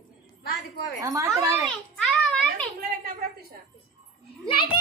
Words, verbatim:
మాది పోవే ఆ మాత్రమే